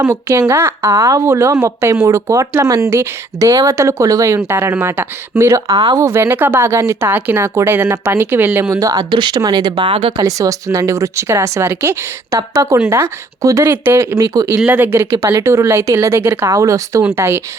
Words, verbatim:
ముఖ్యంగా ఆవులో ముప్పై మూడు కోట్ల మంది దేవతలు కొలువై ఉంటారనమాట. మీరు ఆవు వెనక భాగాన్ని తాకినా కూడా ఏదన్నా పనికి వెళ్ళే ముందు అదృష్టం అనేది బాగా కలిసి వస్తుందండి. వృశ్చిక రాశి వారికి తప్పకుండా కుదిరితే మీకు ఇళ్ళ దగ్గరికి, పల్లెటూరులో అయితే ఇళ్ళ దగ్గరికి ఆవులు వస్తూ ఉంటాయి.